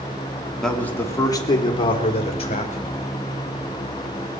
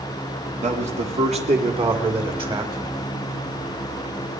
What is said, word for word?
That was the first thing about her that attracted me.